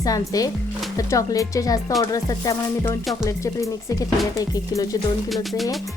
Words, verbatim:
सांगते. तर चॉकलेटचे जास्त ऑर्डर असतात त्यामुळे मी दोन चॉकलेटचे प्रीमिक्सचे घेतलेले आहेत. एक एक किलोचे दोन किलोचे हे